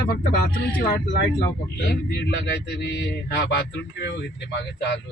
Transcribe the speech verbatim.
फक्त बाथरूमची लाईट लाव फक्त. एक दीड ला काहीतरी हा बाथरूमची वेळ घेतली मागे चालू